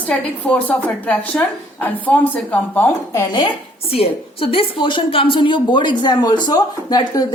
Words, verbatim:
static force of attraction and forms a compound NaCl. So this question comes on your board exam also, that